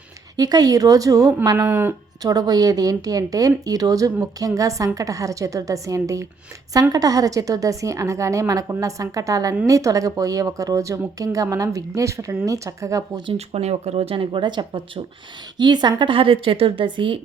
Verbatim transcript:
ఇక ఈరోజు మనం చూడబోయేది ఏంటి అంటే, ఈరోజు ముఖ్యంగా సంకటహర చతుర్దశి అండి. సంకటహర చతుర్దశి అనగానే మనకున్న సంకటాలన్నీ తొలగిపోయే ఒక రోజు. ముఖ్యంగా మనం విఘ్నేశ్వరుణ్ణి చక్కగా పూజించుకునే ఒక రోజు అని కూడా చెప్పొచ్చు. ఈ సంకటహర చతుర్దశి